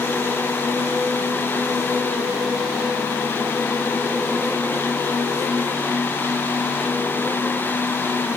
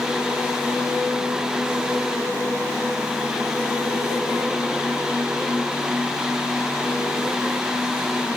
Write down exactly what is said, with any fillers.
(no speech)